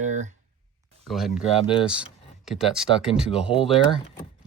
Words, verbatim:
there. Go ahead and grab this, get that stuck into the hole there.